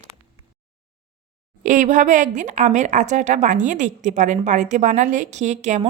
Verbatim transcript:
এইভাবে একদিন আমের আচারটা বানিয়ে দেখতে পারেন। বাড়িতে বানালে খেয়ে কেমন